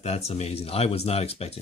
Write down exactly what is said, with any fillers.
That's amazing. I was not expecting